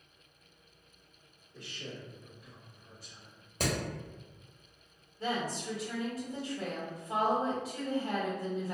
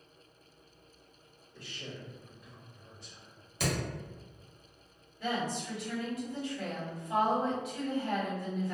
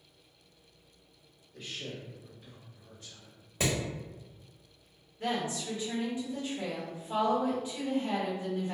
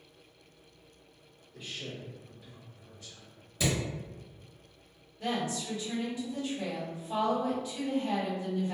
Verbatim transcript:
The ship put down broadside. Thence, returning to the trail, follow it to the head of the Nevada